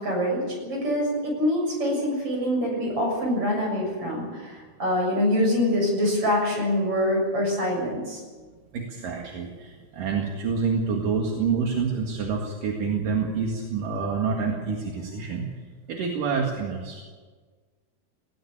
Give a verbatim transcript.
Courage because it means facing feeling that we often run away from, uh, you know, using this distraction, work, or silence. Exactly. And choosing to those emotions instead of escaping them is uh, not an easy decision. It requires inner strength.